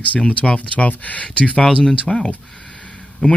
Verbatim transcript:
on the twelfth of the twelfth, two thousand twelve. And when